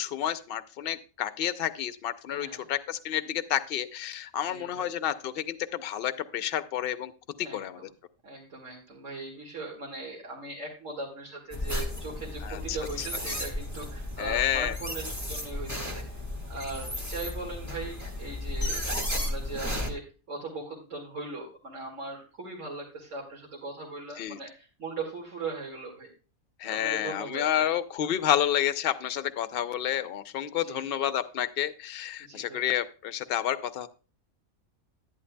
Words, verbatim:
সময় স্মার্টফোনে কাটিয়ে থাকি, স্মার্টফোনের ওই ছোট হ্যাঁ। একটা স্ক্রিনের দিকে তাকিয়ে আমার জি মনে হয় ভাই। যে না চোখে কিন্তু একটা ভালো একটা প্রেশার পড়ে এবং ক্ষতি করে একদম, আমাদের চোখে। একদম, একদম। ভাই এই বিষয়ে মানে আমি একমত আপনার সাথে যে চোখের যে ক্ষতিটা আচ্ছা, আচ্ছা। হইতেছে এটা কিন্তু আ হ্যাঁ। স্মার্টফোনের জন্যই হইতেছে। আর যাই বলেন ভাই এই যে আমরা যে আজকে কথোপকথন হইলো মানে আমার খুবই ভাল লাগতেছে আপনার সাথে কথা বইলা। জি, মানে জি। মনটা ফুরফুরা হয়ে গেল ভাই। আপনাকে হ্যাঁ, ধন্যবাদ ভাই। আমারও খুবই ভালো লেগেছে আপনার সাথে কথা বলে। অসংখ্য জি, জি। ধন্যবাদ আপনাকে। জি আশা ভাই। করি আপনার সাথে আবার কথা